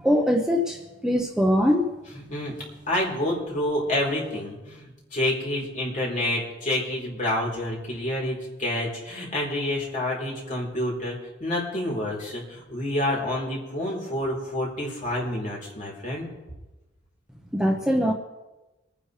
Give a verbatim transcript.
Oh, is it? Please go on. Mm, I go through everything. Check his internet, check his browser, clear his cache, and restart his computer. Nothing works. We are on the phone for forty-five minutes, my friend. That's a lot.